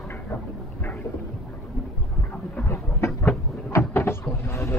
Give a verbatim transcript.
(no speech)